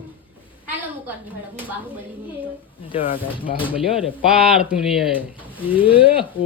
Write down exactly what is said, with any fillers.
હાલો મુકવાની હાલો હું બાહુબલી જો આ ગાઈસ બાહુબલી રે પાડ તું ને એ